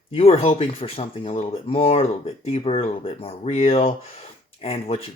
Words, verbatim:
You were hoping for something a little bit more, a little bit deeper, a little bit more real. And what you